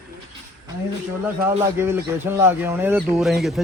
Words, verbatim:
ਅਸੀਂ ਤਾਂ ਚੋਲਾ ਸਾਹਿਬ ਲਾਗੇ ਵੀ ਲੋਕੇਸ਼ਨ ਲਾ ਕੇ ਆਉਣੇ ਤੇ ਦੂਰ ਅਸੀਂ ਕਿੱਥੇ